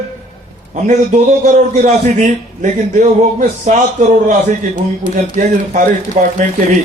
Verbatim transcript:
हमने तो दो दो करोड़ की राशि दी, लेकिन देवभोग में सात करोड़ राशि की भूमि पूजन किया, जिसमें फॉरेस्ट डिपार्टमेंट के भी